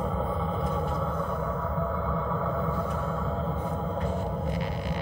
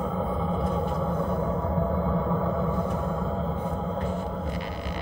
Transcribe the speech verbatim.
(no speech)